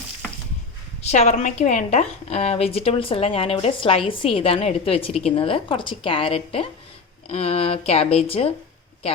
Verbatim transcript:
ഷവർമ്മയ്ക്ക് വേണ്ട വെജിറ്റബിൾസ് എല്ലാം ഞാനിവിടെ സ്ലൈസ് ചെയ്താണ് എടുത്തു വച്ചിരിക്കുന്നത്. കുറച്ച് ക്യാരറ്റ്, ക്യാബേജ്,